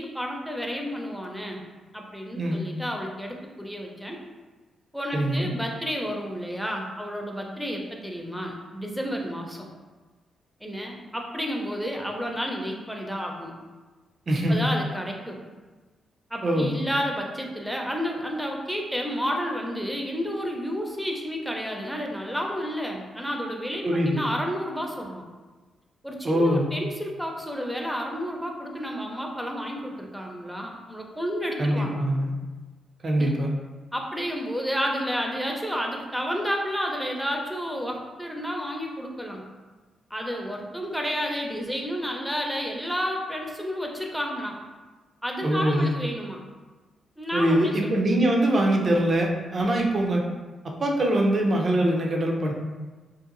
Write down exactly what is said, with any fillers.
பணத்த விரயம் பண்ணுவானே அப்படின்னு ம். சொல்லிட்டு அவளுக்கு எடுத்து புரிய வச்சேன். உனக்கு சரிங்க. பர்த்டே வரும் இல்லையா? அவளோட பர்த்டே எப்ப தெரியுமா? டிசம்பர் மாசம். என்ன? அப்படிங்கும்போது அவ்வளோ நாள் நீ வெயிட் பண்ணி தான் ஆகணும். அப்பதான் அது கிடைக்கும். ஓ! அப்படி இல்லாத பட்சத்தில அந்த அந்த அவ கேட்ட மாடல் வந்து எந்த ஒரு யூசேஜுமே கிடையாதுங்க. அது நல்லாவும் இல்ல. ஆனா அதோட விலை புரியுது. பார்த்தீங்கன்னா ரூ. அறுநூறு சொன்னான். ஒரு ஓ! சின்ன ஒரு பென்சில் பாக்ஸோட விலை ரூ. அறுநூறு குடுத்து நம்ம அம்மா, அப்பாலாம் வாங்கி குடுத்துருக்காங்களா? நம்மள கொன்னு எடுத்துருவாங்க. கண்டிப்பாங்க. ம். கண்டிப்பா. அப்படிங்கும்போது அதில அதையாச்சும் அதுக்கு தகுந்தாப்புல அதில ஏதாச்சும் ஒர்த் இருந்தா வாங்கி குடுக்கலாம். அது ஒர்த்தும் கிடையாது. டிசைனும் நல்லா இல்ல. எல்லா ஃப்ரெண்ட்ஸுங்களும் வச்சிருக்காங்களாம். அதனால ஓ! இவளுக்கு வேணுமா? நான் புரியுது. உடனே இப்ப சொல்லிட்டேன். நீங்க வந்து வாங்கி தரல. ஆனா இப்போ உங்க அப்பாக்கள் வந்து மகள்கள என்ன கிண்டல் பண்